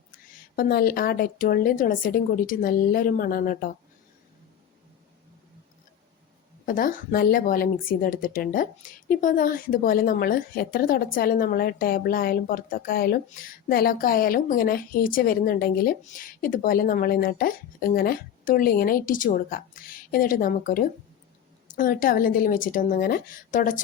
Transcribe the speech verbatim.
അപ്പം നല്ല ആ ഡെറ്റോളിൻ്റെയും തുളസിയുടെയും കൂടിയിട്ട് നല്ലൊരു മണമാണ് കേട്ടോ. അപ്പോൾ അതാ നല്ല പോലെ മിക്സ് ചെയ്തെടുത്തിട്ടുണ്ട്. ഇപ്പോൾ അതാ ഇതുപോലെ നമ്മൾ എത്ര തുടച്ചാലും നമ്മളെ ടേബിളായാലും പുറത്തൊക്കെ ആയാലും നിലമൊക്കെ ആയാലും ഇങ്ങനെ ഈച്ച വരുന്നുണ്ടെങ്കിൽ ഇതുപോലെ നമ്മൾ എന്നിട്ട് ഇങ്ങനെ തുള്ളി ഇങ്ങനെ ഇറ്റിച്ചു കൊടുക്കാം. എന്നിട്ട് നമുക്കൊരു ടവൽ എന്തെങ്കിലും വെച്ചിട്ടൊന്നിങ്ങനെ തുടച്ച്